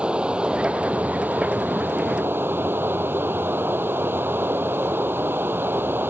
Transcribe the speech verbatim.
(no speech)